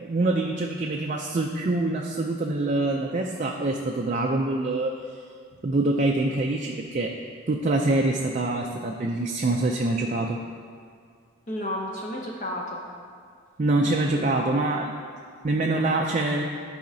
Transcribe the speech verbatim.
uno dei giochi che mi è rimasto più in assoluto nel, nella testa è stato Dragon Ball Budokai Tenkaichi, perché tutta la serie è stata, è stata bellissima. Non so se ci hai mai giocato. No, non ci ho mai giocato. Non ci hai mai giocato, ma nemmeno là, cioè